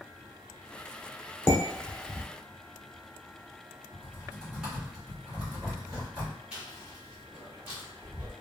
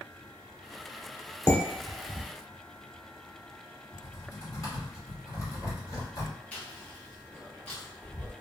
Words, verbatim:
(no speech)